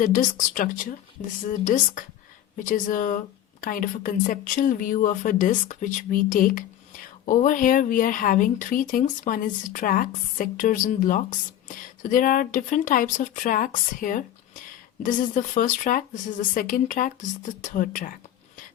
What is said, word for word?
the disk structure. This is a disk, which is a kind of a conceptual view of a disk which we take. Over here we are having three things. One is tracks, sectors and blocks. So there are different types of tracks here. This is the first track, this is the second track, this is the third track.